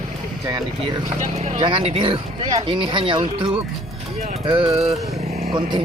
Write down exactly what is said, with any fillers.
Jangan ditiru, jangan ditiru. Ini hanya untuk uh, konten.